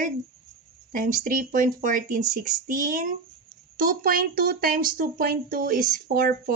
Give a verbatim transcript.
times three point one four, sixteen. two point two times two point two is four